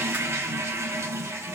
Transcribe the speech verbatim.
(no speech)